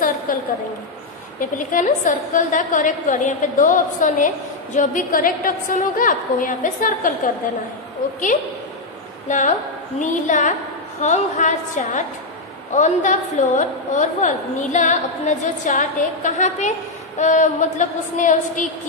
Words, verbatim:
Circle करेंगे। यहाँ पे लिखा है ना सर्कल द करेक्ट वन। यहाँ पे दो ऑप्शन है, जो भी करेक्ट ऑप्शन होगा आपको यहाँ पे सर्कल कर देना है। Okay, now Neela hung her chart on the floor और वॉल। नीला अपना जो चार्ट है कहाँ पे आ, मतलब उसने स्टिक